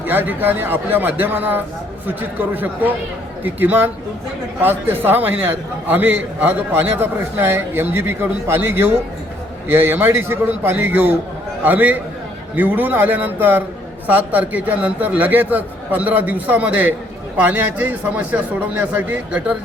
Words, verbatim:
या ठिकाणी आपल्या माध्यमांना सूचित करू शकतो की किमान पाच ते सहा महिन्यात आम्ही हा जो पाण्याचा प्रश्न आहे एम जी बीकडून पाणी घेऊ, एम आय डी सीकडून पाणी घेऊ. आम्ही निवडून आल्यानंतर सात तारखेच्या नंतर लगेचच पंधरा दिवसामध्ये पाण्याची समस्या सोडवण्यासाठी गटर